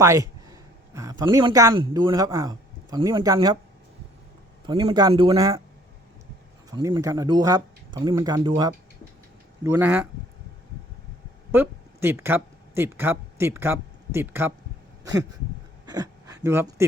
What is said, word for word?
ไปฝั่งนี้เหมือนกันดูนะครับอ้าวฝั่งนี้เหมือนกันครับฝั่งนี้เหมือนกันดูนะฮะฝั่งนี้เหมือนกันดูครับฝั่งนี้เหมือนกันดูครับดูนะฮะปึ๊บติดครับติดครับติดครับติดครับดูครับติด